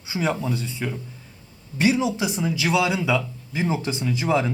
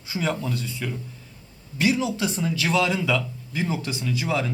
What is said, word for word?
şunu yapmanızı istiyorum. Bir noktasının civarında, bir noktasının civarında